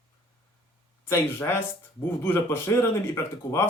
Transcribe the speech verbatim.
Цей жест був дуже поширеним і практикувався